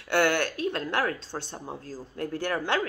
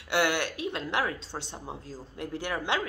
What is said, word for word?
Uh, even married for some of you. Maybe they are married.